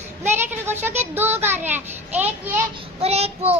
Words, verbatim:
मेरे खरगोशों के दो घर हैं, एक ये और एक वो।